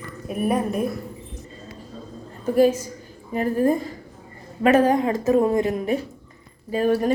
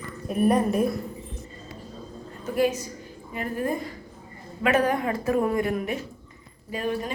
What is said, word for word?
എല്ലാം ഉണ്ട്. അപ്പോൾ ഗൈസ് ഞാനത് ഇവിടെ അടുത്ത റൂം വരുന്നുണ്ട്. ഇതേപോലെ തന്നെ